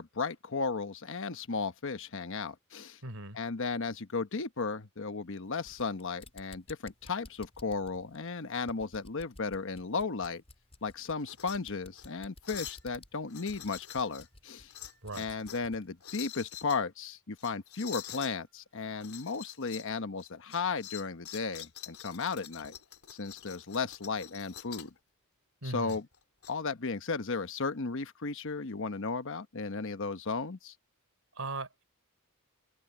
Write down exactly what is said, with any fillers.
bright corals and small fish hang out. Hmm. And then as you go deeper, there will be less sunlight and different types of coral and animals that live better in low light, like some sponges and fish that don't need much color. Right. And then in the deepest parts, you find fewer plants and mostly animals that hide during the day and come out at night since there's less light and food. Hmm. So, all that being said, is there a certain reef creature you want to know about in any of those zones? Uh,